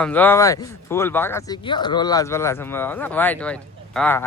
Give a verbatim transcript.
આમ જો ભાઈ ફૂલ બાકા શીખ્યો રોલાસ બલાસ વ્હાઈટ વ્હાઈટ હા